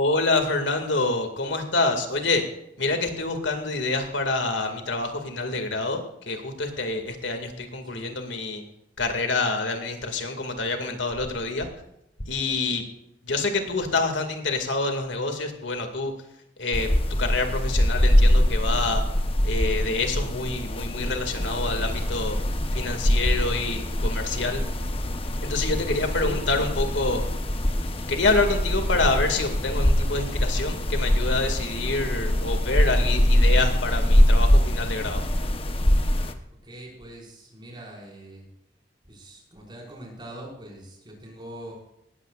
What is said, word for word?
Hola Fernando, ¿cómo estás? Oye, mira que estoy buscando ideas para mi trabajo final de grado, que justo este, este año estoy concluyendo mi carrera de administración, como te había comentado el otro día. Y yo sé que tú estás bastante interesado en los negocios. Bueno, tú, eh, tu carrera profesional entiendo que va eh, de eso muy, muy, muy relacionado al ámbito financiero y comercial. Entonces yo te quería preguntar un poco. Quería hablar contigo para ver si obtengo algún tipo de inspiración que me ayude a decidir o ver algui- ideas para mi trabajo final de grado. Ok, pues mira, eh, pues como te había comentado, pues yo tengo